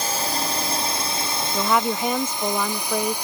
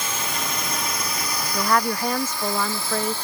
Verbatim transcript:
You'll have your hands full, I'm afraid.